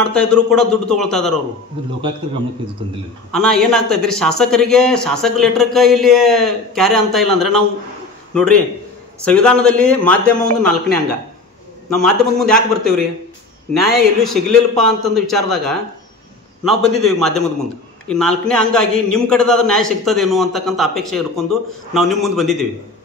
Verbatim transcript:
ಮಾಡ್ತಾ ಇದ್ರು ಕೂಡ ದುಡ್ಡು ತಗೊಳ್ತಾ ಇದಾರೆ ಅವರು. ಲೋಕಾಯುಕ್ತರ ಗಮನಕ್ಕೆ ಇದು ತಂದಿಲ್ಲ ಅಣ್ಣ. ಏನಾಗ್ತಾ ಇದ್ರಿ ಶಾಸಕರಿಗೆ ಶಾಸಕ ಲೆಟರ್ಗೆ ಇಲ್ಲಿ ಕ್ಯಾರೆ ಅಂತ ಇಲ್ಲ ಅಂದ್ರೆ ನಾವು ನೋಡ್ರಿ ಸಂವಿಧಾನದಲ್ಲಿ ಮಾಧ್ಯಮ ಒಂದು ನಾಲ್ಕನೇ ಅಂಗ. ನಾವು ಮಾಧ್ಯಮದ ಮುಂದೆ ಯಾಕೆ ಬರ್ತೀವ್ರಿ? ನ್ಯಾಯ ಎಲ್ಲೂ ಸಿಗಲಿಲ್ಲಪ್ಪ ಅಂತಂದು ವಿಚಾರದಾಗ ನಾವು ಬಂದಿದ್ದೀವಿ ಮಾಧ್ಯಮದ ಮುಂದೆ. ಈ ನಾಲ್ಕನೇ ಅಂಗಾಗಿ ನಿಮ್ಮ ಕಡೆದಾದ ನ್ಯಾಯ ಸಿಗ್ತದೇನು ಅಂತಕ್ಕಂಥ ಅಪೇಕ್ಷೆ ಇಟ್ಕೊಂಡು ನಾವು ನಿಮ್ಮ ಮುಂದೆ ಬಂದಿದ್ದೀವಿ.